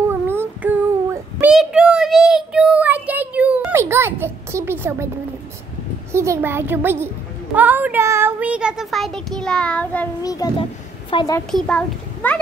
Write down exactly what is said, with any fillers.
Me too. Me too, me too, I tell you. Oh my god, the T V is so bad. He's like my buggy. Oh no, we got to find the killer out and we got to find our team out.